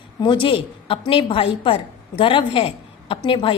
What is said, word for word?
मुझे अपने भाई पर गर्व है। अपने भाई